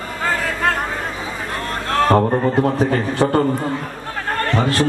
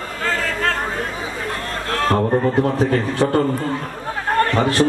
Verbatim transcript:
আবারও মধ্যমাঠ থেকে চটন ভারী